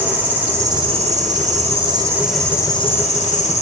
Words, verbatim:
(no speech)